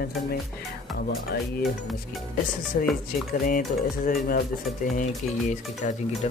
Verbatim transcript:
Tension में। अब आइए हम इसकी एसेसरीज चेक करें। तो एसेसरीज में आप देख सकते हैं कि ये इसकी चार्जिंग की